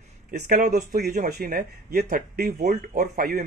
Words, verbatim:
इसके अलावा दोस्तों ये जो मशीन है ये थर्टी वोल्ट और फाइव